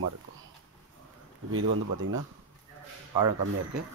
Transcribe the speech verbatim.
இருக்கும். இப்போ இது வந்து பார்த்திங்கன்னா ஆழம் கம்மியாக இருக்குது.